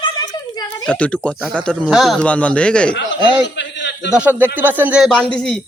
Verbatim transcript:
তা তুই একটু কথা তোর মুখ জবান বন্ধ হয়ে গেছে। এই দর্শক দেখতে পাচ্ছেন যে বান্ধিছি